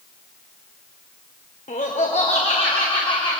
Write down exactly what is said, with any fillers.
(no speech)